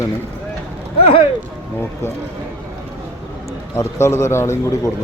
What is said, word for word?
നോക്കുക അടുത്ത ആൾ ഒരാളെയും കൂടി കൊടുക്കും.